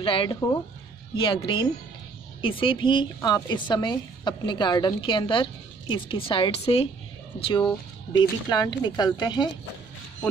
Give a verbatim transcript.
red हो या green, इसे भी आप इस समय अपने गार्डन के अंदर इसकी साइड से जो बेबी प्लांट निकलते हैं